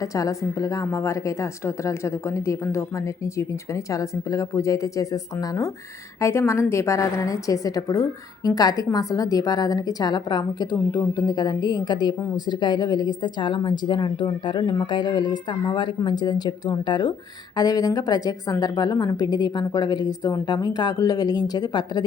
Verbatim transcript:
చాలా సింపుల్గా అమ్మవారికి అయితే అష్టోత్తరాలు చదువుకొని దీపం ధూపం అన్నిటిని చూపించుకొని చాలా సింపుల్గా పూజ అయితే చేసేసుకున్నాను. అయితే మనం దీపారాధన అనేది చేసేటప్పుడు ఇంకా కార్తీక మాసంలో దీపారాధనకి చాలా ప్రాముఖ్యత ఉంటూ ఉంటుంది కదండి. ఇంకా దీపం ఉసిరికాయలో వెలిగిస్తే చాలా మంచిదని అంటూ ఉంటారు, నిమ్మకాయలో వెలిగిస్తే అమ్మవారికి మంచిదని చెప్తూ ఉంటారు. అదేవిధంగా ప్రత్యేక సందర్భాల్లో మనం పిండి దీపాన్ని కూడా వెలిగిస్తూ ఉంటాము. ఇంకా ఆకుల్లో వెలిగించేది పత్ర